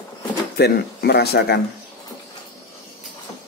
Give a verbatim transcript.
ben merasakan.